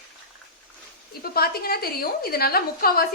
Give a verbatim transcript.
இப்ப பாத்தீங்கன்னா தெரியும் இது நல்லா முக்காவாசி